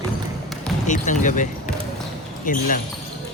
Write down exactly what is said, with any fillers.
eight ng gabi. Yan lang.